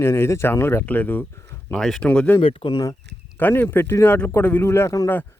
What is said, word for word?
నేనైతే ఛానల్ పెట్టలేదు, నా ఇష్టం కొద్దీ పెట్టుకున్నా. కానీ పెట్టిన వాటికి కూడా విలువ లేకుండా